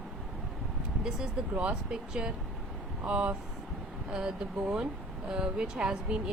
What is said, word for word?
This is the gross picture of uh, the bone uh, which has been